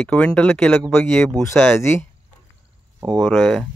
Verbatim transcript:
Quintal के लगभग ये भूसा है जी। और